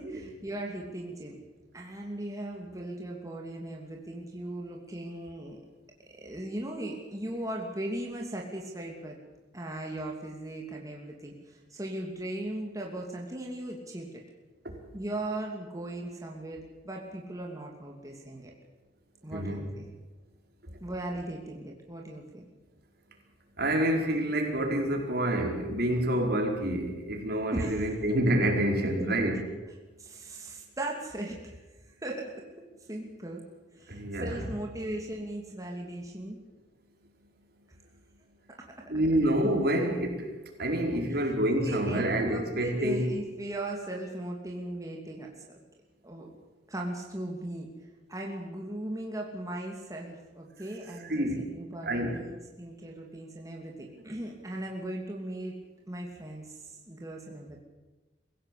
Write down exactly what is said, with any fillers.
You are hitting gym and you have built your body and everything. You looking, you know, you are very much satisfied with uh, your physique and everything. So you dreamed about something and you achieved it. You are going somewhere, but people are not noticing it. What do you feel? Validating it. What do you feel? I will feel like what is the point being so bulky if no one is even paying that attention, right? That's it. Simple. Self Yeah. motivation needs validation. No, when it, I mean, if you are going See, somewhere if, and okay, expecting, if we are self-motivating us, okay, oh, comes to me, I'm grooming up myself, okay, I'm just see, eating I, body routines, skincare routines, and everything, and I'm going to meet my friends, girls, and everything.